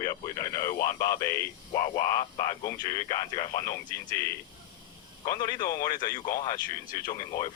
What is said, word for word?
一陪女女玩芭比、畫畫、扮公主，簡直係粉紅戰士。講到呢度，我哋就要講下傳說中嘅外